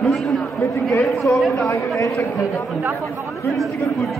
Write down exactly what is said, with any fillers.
Müssen mit den Geldsorgen der eigenen Eltern kämpfen. Günstige Kultur.